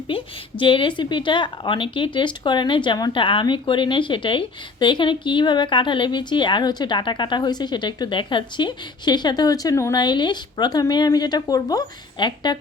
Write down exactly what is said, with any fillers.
যে রেসিপিটা অনেকেই টেস্ট করে নেয়, যেমনটা আমি করি নাই সেটাই। তো এখানে কীভাবে কাঁঠালের বিচি আর হচ্ছে ডাটা কাটা হয়েছে সেটা একটু দেখাচ্ছি। সেই সাথে হচ্ছে নোনা ইলিশ। প্রথমে আমি যেটা করব, একটা